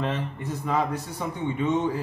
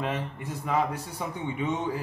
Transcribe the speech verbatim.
man. This is not, this is something we do.